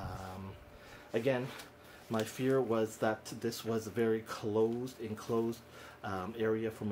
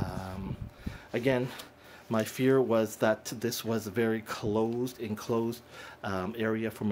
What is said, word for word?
Um, again, my fear was that this was a very closed, enclosed um, area for me.